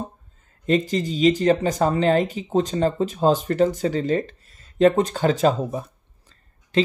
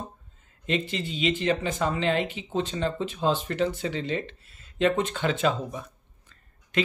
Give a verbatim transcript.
एक चीज़ ये चीज़ अपने सामने आई कि कुछ ना कुछ हॉस्पिटल से रिलेट या कुछ खर्चा होगा।